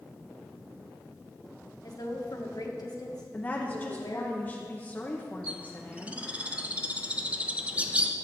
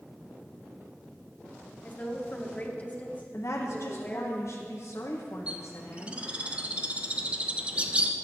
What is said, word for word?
As though from a great distance. And that is just why you should be sorry for me, said Anne.